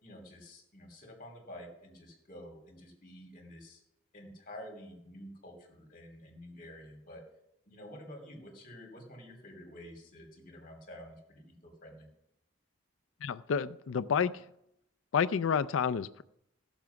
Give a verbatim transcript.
you know, just, you know, sit up on the bike and just go and just be in this entirely new culture and, and new area. But, you know, what about you? What's your, what's one of your favorite ways to, to get around town that's pretty eco-friendly? Yeah, the the bike biking around town is